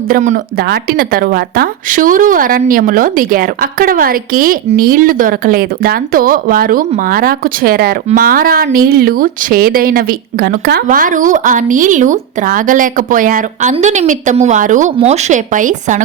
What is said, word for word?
సముద్రమును దాటిన తరువాత షూరు అరణ్యములో దిగారు. అక్కడ వారికి నీళ్లు దొరకలేదు. దాంతో వారు మారాకు చేరారు. మారా నీళ్లు చేదైనవి గనుక వారు ఆ నీళ్లు త్రాగలేకపోయారు. అందునిమిత్తము వారు మోషేపై సణ